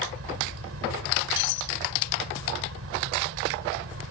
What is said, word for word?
(no speech)